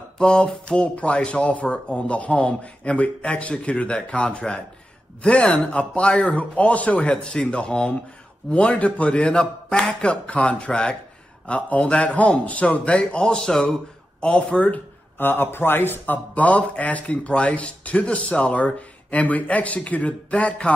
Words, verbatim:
above full price offer on the home, and we executed that contract. Then a buyer who also had seen the home wanted to put in a backup contract uh, on that home. So they also offered uh, a price above asking price to the seller, and we executed that contract.